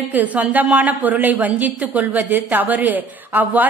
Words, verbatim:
சொந்தமான பொருளை வஞ்சித்துக் கொள்வது தவறு. அவ்வாறு